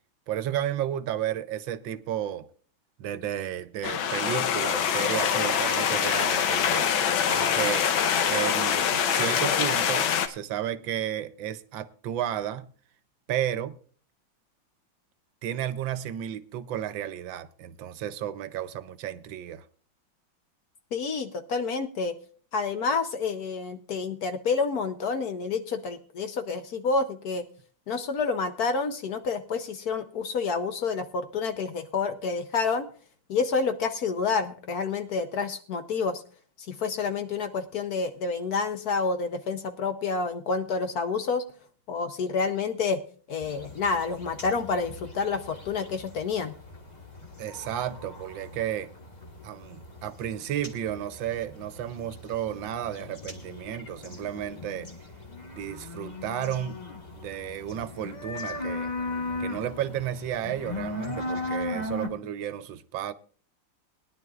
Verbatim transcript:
Por eso que a mí me gusta ver ese tipo de, de, de películas y series así en forma original, porque aunque en cierto punto se sabe que es actuada, pero tiene alguna similitud con la realidad. Entonces eso me causa mucha intriga. Sí, totalmente. Además, eh, te interpela un montón en el hecho tal- de eso que decís vos, de que no solo lo mataron, sino que después hicieron uso y abuso de la fortuna que les dejó, que le dejaron, y eso es lo que hace dudar realmente detrás de sus motivos, si fue solamente una cuestión de, de venganza o de defensa propia en cuanto a los abusos, o si realmente, eh, nada, los mataron para disfrutar la fortuna que ellos tenían. Exacto, porque es que am, al principio no se, no se mostró nada de arrepentimiento, simplemente disfrutaron de una fortuna que, que no le pertenecía a ellos realmente, porque eso lo construyeron sus padres.